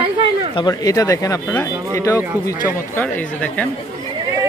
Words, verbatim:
তারপর এটা দেখেন আপনারা, এটাও খুবই চমৎকার। এই যে দেখেন